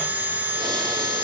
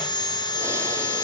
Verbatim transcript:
(no speech)